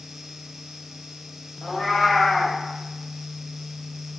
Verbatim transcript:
(no speech)